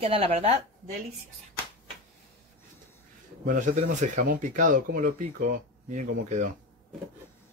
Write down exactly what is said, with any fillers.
Queda la verdad deliciosa. Bueno, ya tenemos el jamón picado. ¿Cómo lo pico? Miren cómo quedó.